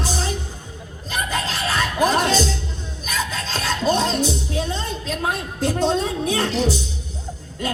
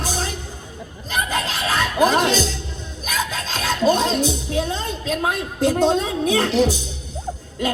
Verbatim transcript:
แล้วเป็นอะไรโอ้ยแล้วเป็นอะไรโอ้ยเปลี่ยนเลยเปลี่ยนไหมเปลี่ยนตัวเล่นเนี่ย